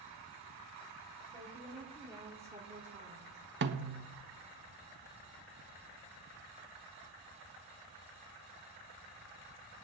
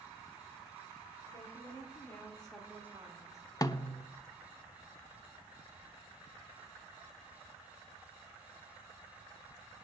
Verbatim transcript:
Slowly looking around several times.